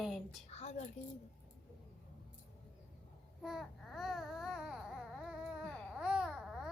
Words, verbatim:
and